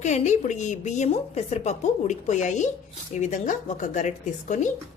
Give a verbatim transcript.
Okay అండి, ఇప్పుడు ఈ బియ్యము పెసరపప్పు ఉడికిపోయాయి. ఈ విధంగా ఒక గరిటె తీసుకొని